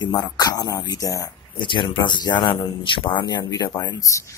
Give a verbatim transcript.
Die Marokkaner wieder, die Brasilianer und Spanier wieder bei uns.